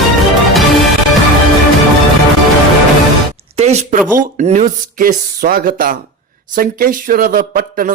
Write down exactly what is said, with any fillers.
ತೇಜ್ ಪ್ರಭು ನ್ಯೂಸ್ಗೆ ಸ್ವಾಗತ. ಸಂಕೇಶ್ವರದ ಪಟ್ಟಣ